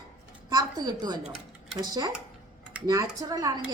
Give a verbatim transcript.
കറുത്ത് കിട്ടുമല്ലോ. പക്ഷെ നാച്ചുറൽ ആണെങ്കിൽ